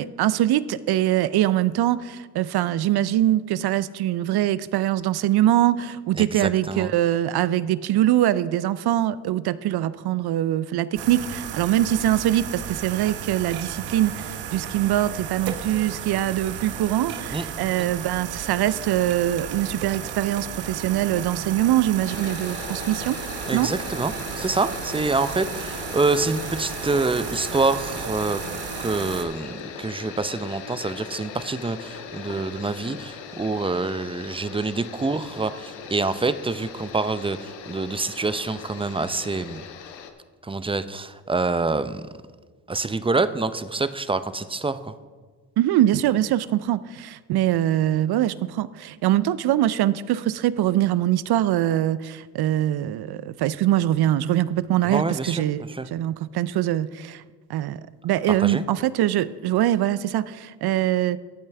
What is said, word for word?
insolite et, et en même temps, enfin, j'imagine que ça reste une vraie expérience d'enseignement où tu étais avec, Exactement. euh, avec des petits loulous, avec des enfants, où tu as pu leur apprendre euh, la technique. Alors même si c'est insolite, parce que c'est vrai que la discipline du skimboard, c'est pas non plus ce qu'il y a de plus courant, Mm. euh, ben, ça reste euh, une super expérience professionnelle d'enseignement, j'imagine, et de transmission, non? Exactement, c'est ça. C'est en fait, euh, c'est une petite euh, histoire euh, que, que je vais passer dans mon temps. Ça veut dire que c'est une partie de, de, de ma vie où euh, j'ai donné des cours. Et en fait, vu qu'on parle de, de, de situations quand même assez, comment dirais euh, assez rigolotes, donc c'est pour ça que je te raconte cette histoire, quoi. Mhm, bien sûr, bien sûr, je comprends. Mais euh, ouais, ouais, je comprends. Et en même temps, tu vois, moi, je suis un petit peu frustrée pour revenir à mon histoire. euh, euh, Enfin, excuse-moi, je reviens, je reviens complètement en Ouais, arrière ouais, parce bien que sûr, bien j'ai, sûr. j'avais encore plein de choses. euh, euh, ben, euh, Partagé. en fait, je, je- ouais, voilà, c'est ça. Euh,